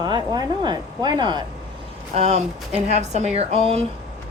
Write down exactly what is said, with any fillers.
Why not? Why not? Um, and have some of your own